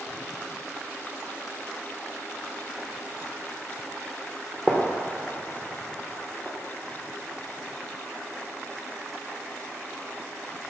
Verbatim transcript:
(no speech)